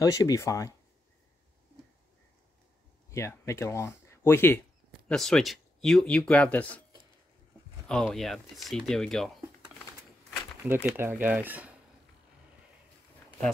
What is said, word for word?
No, it should be fine. Yeah, make it long. Well, here, let's switch. You you grab this. Oh yeah, see, there we go. Look at that, guys.